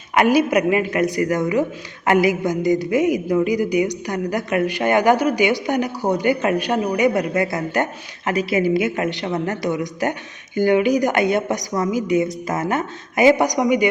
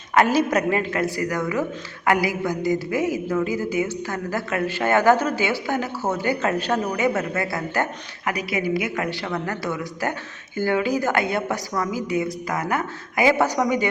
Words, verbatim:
ಅಲ್ಲಿ ಪ್ರೆಗ್ನೆಂಟ್ ಕಳಿಸಿದವರು ಅಲ್ಲಿಗೆ ಬಂದಿದ್ವಿ. ಇದು ನೋಡಿ, ಇದು ದೇವಸ್ಥಾನದ ಕಳಶ. ಯಾವುದಾದ್ರೂ ದೇವಸ್ಥಾನಕ್ಕೆ ಹೋದರೆ ಕಳಶ ನೋಡೇ ಬರಬೇಕಂತೆ, ಅದಕ್ಕೆ ನಿಮಗೆ ಕಳಶವನ್ನು ತೋರಿಸ್ದೆ. ಇಲ್ಲಿ ನೋಡಿ, ಇದು ಅಯ್ಯಪ್ಪ ಸ್ವಾಮಿ ದೇವಸ್ಥಾನ. ಅಯ್ಯಪ್ಪ ಸ್ವಾಮಿ ದೇವ